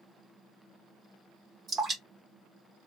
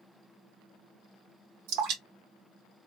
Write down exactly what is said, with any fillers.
(no speech)